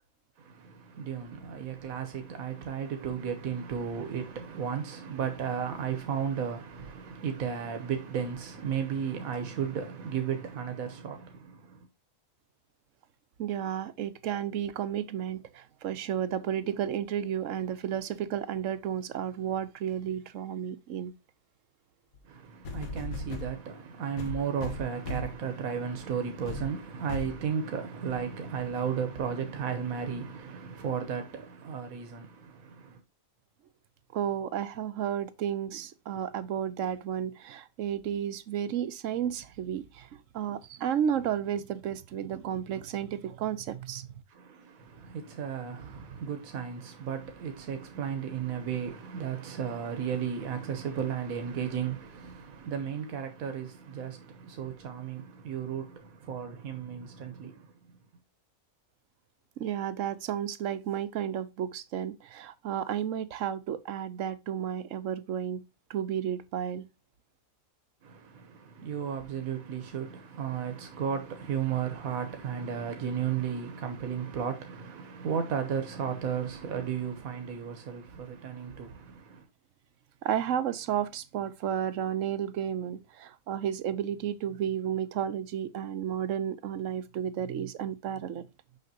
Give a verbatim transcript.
Dune, uh, a classic. I tried to get into it once, but uh, I found uh, it a bit dense. Maybe I should give it another shot. Yeah, it can be commitment for sure. The political intrigue and the philosophical undertones are what really draw me in. I can see that. I am more of a character driven story person. I think uh, like I loved a Project Hail Mary for that uh, reason. Oh, I have heard things uh, about that one. It is very science heavy. Uh, I'm not always the best with the complex scientific concepts. It's a good science, but it's explained in a way that's uh, really accessible and engaging. The main character is just so charming, you root for him instantly. Yeah, that sounds like my kind of books then. Uh, I might have to add that to my ever growing to be read pile. You absolutely should. Uh, it's got humor, heart, and a genuinely compelling plot. What other authors uh, do you find yourself returning to? I have a soft spot for uh, Neil Gaiman. Uh, his ability to weave mythology and modern uh, life together is unparalleled.